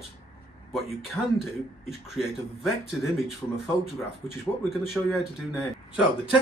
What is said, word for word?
What you can do is create a vectored image from a photograph, which is what we're going to show you how to do now. So the